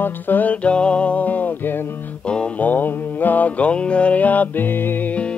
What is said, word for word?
För dagen och många gånger jag ber